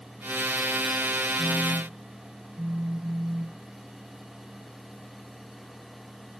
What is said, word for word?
(no speech)